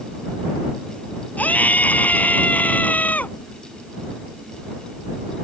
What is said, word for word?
(no speech)